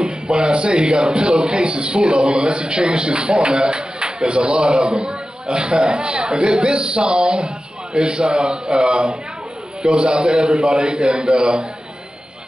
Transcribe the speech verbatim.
When I say he got a pillowcases full of them, unless he changed his format, there's a lot of them. Uh, this song is uh, uh, goes out there, everybody, and uh,